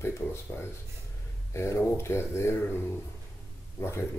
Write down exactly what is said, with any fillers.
people, I suppose. And I walked out there and like a,